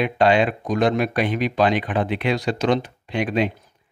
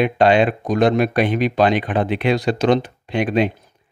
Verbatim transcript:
Tyre, cooler में कहीं भी पानी खड़ा दिखे उसे तुरंत फेंक दें।